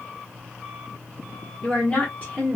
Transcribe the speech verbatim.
You are not tender.